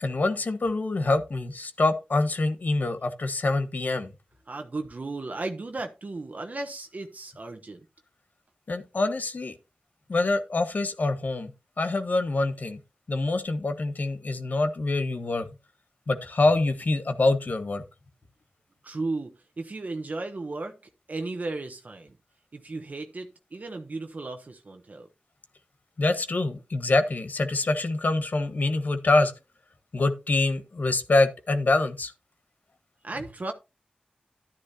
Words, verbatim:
And one simple rule helped me stop answering email after seven p m. Ah, good rule. I do that too, unless it's urgent. And honestly, whether office or home, I have learned one thing. The most important thing is not where you work, but how you feel about your work. True. If you enjoy the work, anywhere is fine. If you hate it, even a beautiful office won't help. That's true, exactly. Satisfaction comes from meaningful tasks, good team, respect, and balance. And trust.